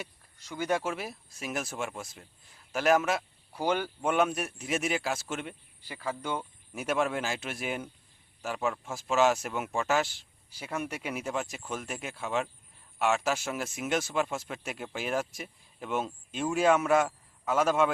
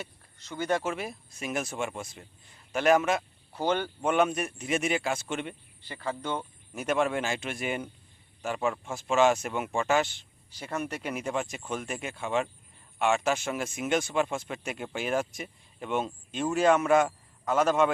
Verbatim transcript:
সুবিধা করবে single super phosphate. তাহলে আমরা খোল বললাম যে ধীরে ধীরে কাজ করবে, সে খাদ্য নিতে পারবে নাইট্রোজেন, তারপর ফসফরাস এবং পটাশ, সেখান থেকে নিতে পারছে খোল থেকে খাবার, আর তার সঙ্গে সিঙ্গেল সুপার ফসফেট থেকে পেয়ে যাচ্ছে। এবং ইউরিয়া আমরা আলাদাভাবে